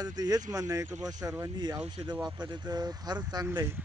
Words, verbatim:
हेच म्हणणं आहे की बस सर्वांनी ही औषधं वापरलं तर फारच चांगलं आहे.